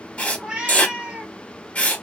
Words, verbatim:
(no speech)